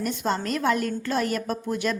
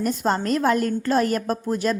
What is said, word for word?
స్వామి వాళ్ళ ఇంట్లో అయ్యప్ప పూజ